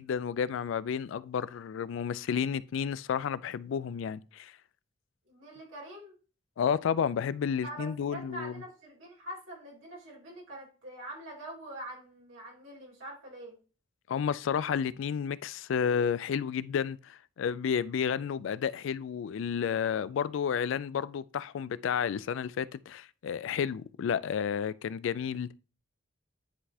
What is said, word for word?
جدا وجامع ما بين اكبر ممثلين اتنين الصراحة انا بحبهم يعني. نيللي كريم. اه طبعا بحب لا الاتنين بس دول جت و... علينا في شربيني، حاسه ان دينا شربيني كانت عامله جو عن عن نيلي، مش عارفه ليه. هما الصراحة الاتنين ميكس آه، حلو جدا. آه، بي- بيغنوا بأداء حلو ال- آه، برضو إعلان برضو بتاعهم بتاع السنة اللي فاتت آه، حلو، لا آه، كان جميل.